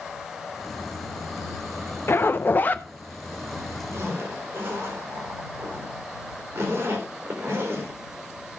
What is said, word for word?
(no speech)